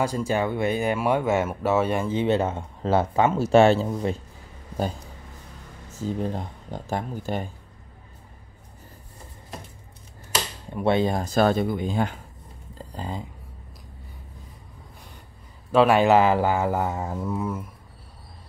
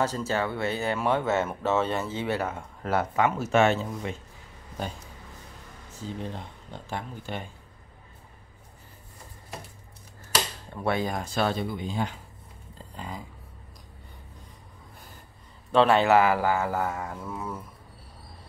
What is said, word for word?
Xin chào quý vị, em mới về một đôi gi bê lờ là tám mươi T nha quý vị. Đây, gi bê lờ là tám mươi T. Em quay sơ cho quý vị ha. Đấy. Đôi này là là là